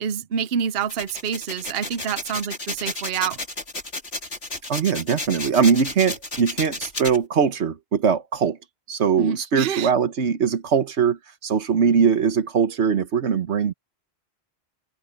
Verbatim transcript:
is making these outside spaces. I think that sounds like the safe way out. Oh yeah, definitely. I mean, you can't you can't spell culture without cult. So Mhm. spirituality is a culture, social media is a culture, and if we're going to bring